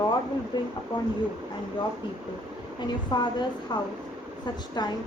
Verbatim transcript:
Lord will bring upon you and your people and your father's house such time